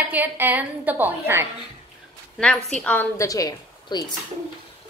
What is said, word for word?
jacket and the ball. Hi. Now sit on the chair, please.